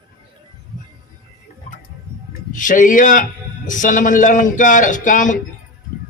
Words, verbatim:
शय्या सन्मानालंकार काम